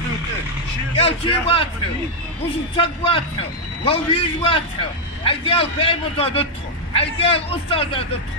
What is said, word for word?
Gelçi watı, uzunçak watı, Mavliyiz watı. Haydi al bey burada tuttu. Haydi al usta da tuttu.